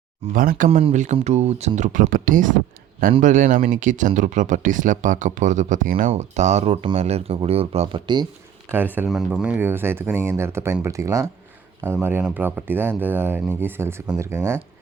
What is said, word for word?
வணக்கம் and welcome to Chandru properties. நண்பர்களே, நாம் இன்றைக்கி சந்துரு ப்ராப்பர்ட்டிஸில் பார்க்க போகிறது பார்த்திங்கன்னா தார் ரோட்டு மேலே இருக்கக்கூடிய ஒரு ப்ராப்பர்ட்டி. கரிசல் மண் பூமி, விவசாயத்துக்கு நீங்கள் இந்த இடத்த பயன்படுத்திக்கலாம். அது மாதிரியான ப்ராப்பர்ட்டி தான் இந்த இன்றைக்கி சேல்ஸுக்கு வந்திருக்குங்க.